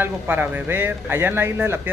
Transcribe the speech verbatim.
algo para beber. Allá en la isla de la Piedra